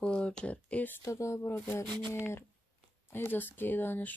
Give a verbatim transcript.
Polger, ista dobro, Garnier i za skidanje